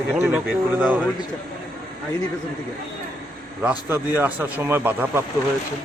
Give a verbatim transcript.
বের করে দেওয়া হয়েছে। রাস্তা দিয়ে আসার সময় বাধাপ্রাপ্ত হয়েছে।